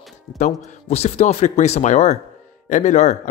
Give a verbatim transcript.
Então, você ter uma frequência maior é melhor.